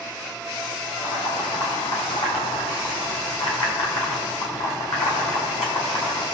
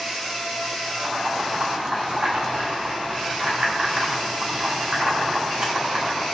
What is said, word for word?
(no speech)